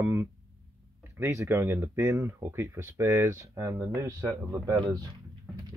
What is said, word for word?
Um, these are going in the bin or keep for spares, and the new set of labellas